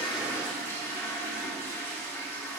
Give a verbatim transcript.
(no speech)